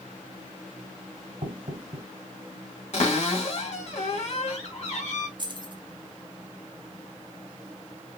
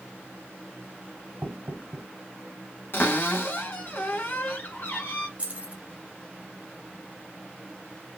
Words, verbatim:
(no speech)